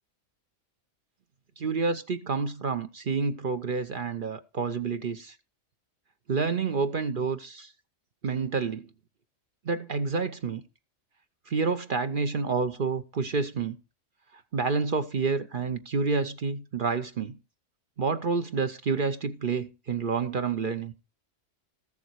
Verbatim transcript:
Curiosity comes from seeing progress and uh, possibilities. Learning open doors mentally. That excites me. Fear of stagnation also pushes me. Balance of fear and curiosity drives me. What roles does curiosity play in long term learning?